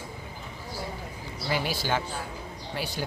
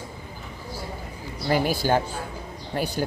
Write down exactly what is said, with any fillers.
May isla. May isla